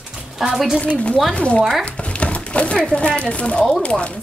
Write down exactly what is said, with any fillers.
Uh, we just need one more. Those are kind of some old ones.